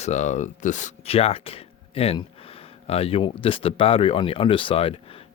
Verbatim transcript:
uh, this jack in. Uh, you this the battery on the underside.